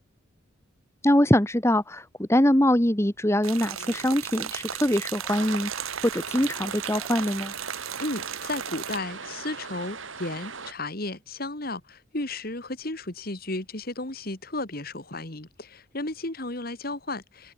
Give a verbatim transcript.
那我想知道，古代的贸易里主要有哪些商品是特别受欢迎或者经常被交换的呢？嗯，在古代，丝绸、盐、茶叶、香料、玉石和金属器具这些东西特别受欢迎，人们经常用来交换。